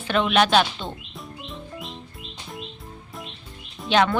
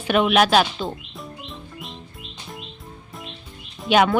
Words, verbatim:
पसरवला जातो. यामुळे